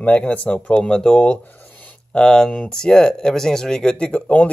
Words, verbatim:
magnets, no problem at all. And yeah, everything is really good. The only